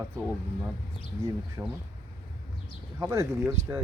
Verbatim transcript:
olduğundan giyim kuşamı haber ediliyor işte.